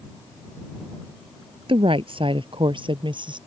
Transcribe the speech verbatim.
"The right side, of course," said Missus